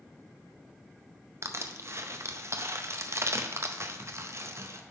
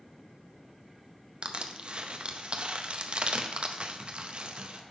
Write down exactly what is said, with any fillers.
(no speech)